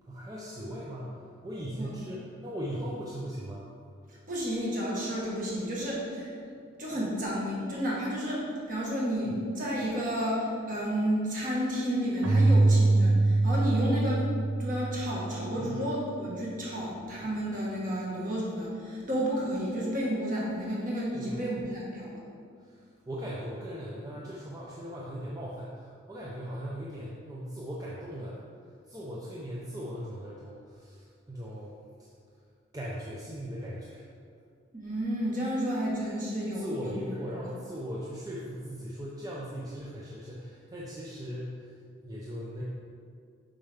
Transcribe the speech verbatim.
还要洗胃吗？我以前吃，那我以后不吃不行吗？不行，你只要吃了就不行，就是就很脏，就哪怕就是比方说你在一个嗯餐厅里面，它有清蒸，然后你用那个就要炒炒过猪肉滚去炒他们的那个牛肉什么的都不可以，就是被污染，那个那个已经被污染掉了。我感觉我个人感觉，当然这说话说这话可能有点冒犯，我感觉好像有一点那种自我感动的、自我催眠、自我那种那种那种感觉，心理的感觉。嗯，你这样说还真是有自我迷惑，然后自我去说服自己说这样自己其实很神圣，但其实也就那